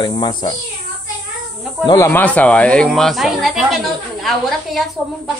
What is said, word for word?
en masa. No, la masa va, en masa. Imagínate que no, ahora que ya somos bastante.